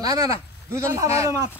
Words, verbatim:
না না না দুজন খায় মাত্র